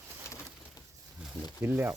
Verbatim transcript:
หมดชิ้นแล้ว